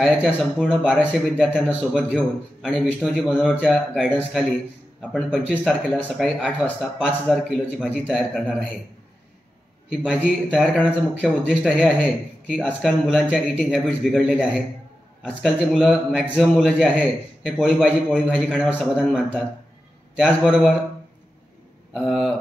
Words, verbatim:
शाळेच्या संपूर्ण बाराशे विद्यार्थ्यांना सोबत घेऊन आणि विष्णूजी मनोहरच्या गायडन्स खाली आपण पंचवीस तारखेला सकाळी आठ वाजता पाच हजार किलोची भाजी तयार करणार आहे। ही भाजी तयार करण्याचं मुख्य उद्दिष्ट हे आहे की आजकाल मुलांच्या ईटिंग हॅबिट्स बिघडलेल्या आहेत। आजकालचे मुलं मॅक्झिमम मुलं जे आहे हे पोळी भाजी पोळी भाजी खाण्यावर समाधान मानतात। त्याचबरोबर